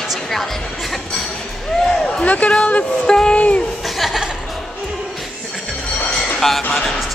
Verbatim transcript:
Too crowded. Look at all the space. Hi, my name is